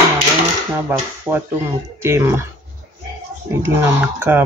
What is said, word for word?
na ba foie to motema edinga makaba.